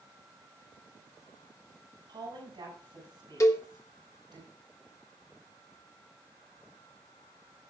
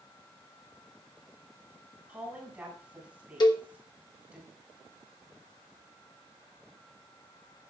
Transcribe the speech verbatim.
Falling depths of space.